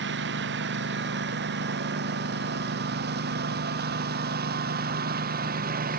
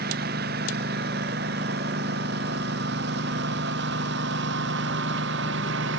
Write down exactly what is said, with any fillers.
(no speech)